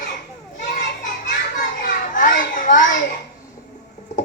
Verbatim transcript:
வாழ்க வாழ்க.